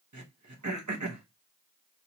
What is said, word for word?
(no speech)